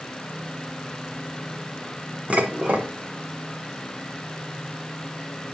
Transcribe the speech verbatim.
(no speech)